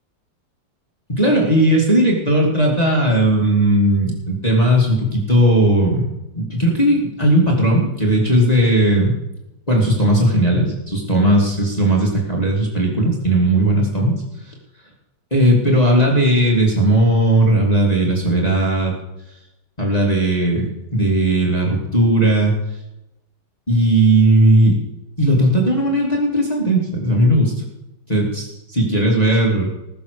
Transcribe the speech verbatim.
Claro, y este director trata mm, temas un poquito. Creo que hay un patrón que de hecho es de. Bueno, sus tomas son geniales. Sus tomas es lo más destacable de sus películas. Tiene muy buenas tomas. Eh, pero habla de desamor, habla de la soledad, habla de, de la ruptura y, y lo trata de una manera tan interesante. O sea, a mí me gusta. Entonces, si quieres ver